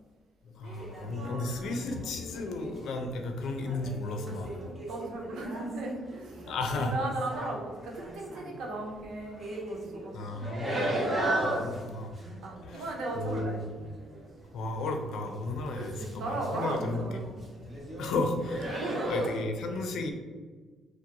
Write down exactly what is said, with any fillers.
근데 스위스 치즈랑 약간 그런 게 있는지 몰랐어 나는. 나도 잘 몰랐는데 아. 나도 하더라고. 그러니까 특징 치니까 나온 게 베이글이고. 아. 아, 그건 내가 맞춰볼래. 와 어렵다. 어느 나라에 있을까? 나라 나라 좀 볼게. 아니 되게 상식